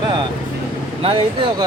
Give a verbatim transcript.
నాకైతే ఒక